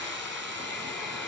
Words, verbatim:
(no speech)